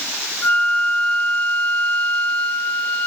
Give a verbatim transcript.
(no speech)